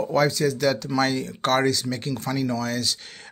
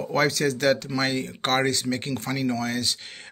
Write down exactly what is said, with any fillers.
Wife says that my car is making funny noise.